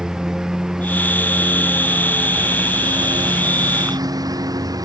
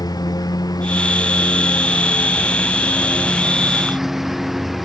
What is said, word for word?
(no speech)